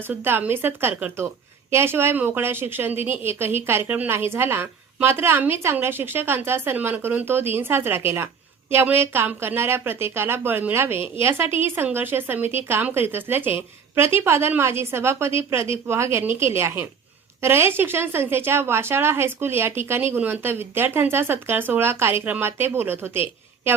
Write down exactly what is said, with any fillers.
सुद्धा आम्ही सत्कार करतो। याशिवाय मोकळ्या शिक्षण दिनी एकही कार्यक्रम नाही झाला, मात्र आम्ही चांगल्या शिक्षकांचा सन्मान करून तो दिन साजरा केला। यामुळे काम करणाऱ्या प्रत्येकाला बळ मिळावे यासाठी ही संघर्ष समिती काम करीत असल्याचे प्रतिपादन माजी सभापती प्रदीप वाघ यांनी केले आहे। रयत शिक्षण संस्थेच्या वाशाळा हायस्कूल या ठिकाणी गुणवंत विद्यार्थ्यांचा सत्कार सोहळा कार्यक्रमात ते बोलत होते।